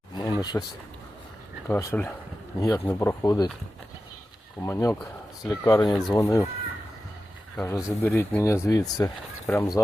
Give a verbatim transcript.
У мене щось кашель ніяк не проходить. Куманьок з лікарні дзвонив. Каже, заберіть мене звідси. Прям за